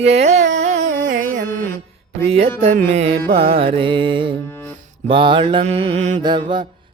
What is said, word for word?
ಏನ್ ಪ್ರಿಯತಮೆ ಬಾರೆ ಬಾಳಂದವ